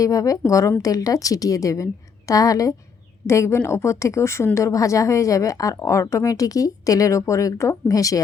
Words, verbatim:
এইভাবে গরম তেলটা ছিটিয়ে দেবেন, তাহলে দেখবেন ওপর থেকেও সুন্দর ভাজা হয়ে যাবে আর অটোমেটিকই তেলের ওপরে একটু ভেসে